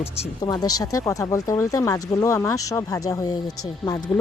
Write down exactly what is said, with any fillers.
করছি। তোমাদের সাথে কথা বলতে বলতে মাছগুলো আমার সব ভাজা হয়ে গেছে। মাছগুলো